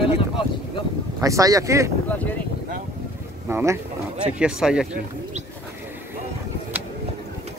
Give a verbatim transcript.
Vai sair aqui? Não. Não, né? Não, esse aqui ia sair aqui.